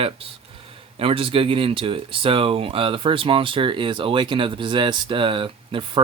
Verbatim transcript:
steps, and we're just gonna get into it. So uh, the first monster is Awaken of the Possessed. Uh, the first